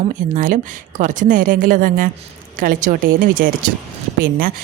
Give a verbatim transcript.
എന്നാലും കുറച്ച് നേരമെങ്കിലും അതങ്ങ് കളിച്ചോട്ടെ എന്ന് വിചാരിച്ചു. പിന്നെ